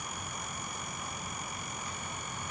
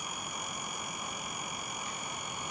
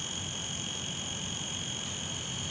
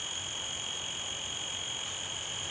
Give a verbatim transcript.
(no speech)